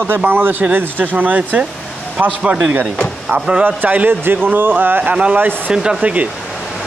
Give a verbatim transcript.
বাংলাদেশে রেজিস্ট্রেশন হয়েছে ফার্স্ট পার্টির গাড়ি। আপনারা চাইলে যে কোনো অ্যানালাইজ সেন্টার থেকে